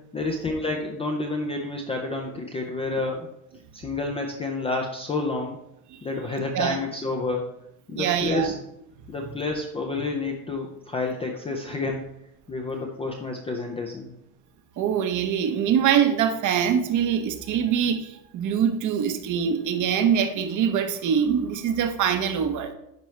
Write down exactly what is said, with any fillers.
There is thing like don't even get me started on cricket where a single match can last so long that by the Yeah, time it's over, the yeah, yeah. players the players probably need to file taxes again before the post match presentation. Oh, really? Meanwhile, the fans will still be glued to screen again rapidly but saying, this is the final over.